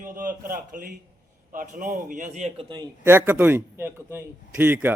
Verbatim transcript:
ਉਦੋਂ ਇੱਕ ਰੱਖ ਲਈ ਅੱਠ ਨੌ ਹੋ ਗਈਆਂ ਸੀ ਇੱਕ ਤੋਂ ਹੀ ਇੱਕ ਤੋਂ ਹੀ ਇੱਕ ਤੋਂ ਹੀ ਠੀਕ ਆ।